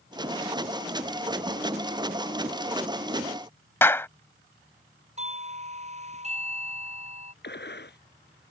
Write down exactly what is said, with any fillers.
(no speech)